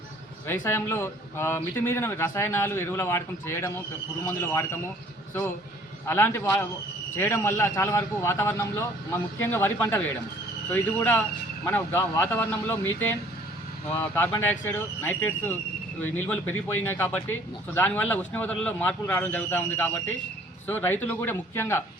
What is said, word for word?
వ్యవసాయంలో మితిమీరిన రసాయనాలు ఎరువుల వాడకం చేయడము, పురుగు మందుల వాడకము, సో అలాంటి వా చేయడం వల్ల చాలా వరకు వాతావరణంలో ముఖ్యంగా వరి పంట వేయడం, సో ఇది కూడా మన వాతావరణంలో మీథేన్, కార్బన్ డైఆక్సైడ్, నైట్రేట్స్ నిల్వలు పెరిగిపోయినాయి కాబట్టి సో దానివల్ల ఉష్ణోగ్రతలలో మార్పులు రావడం జరుగుతూ ఉంది. కాబట్టి సో రైతులు కూడా ముఖ్యంగా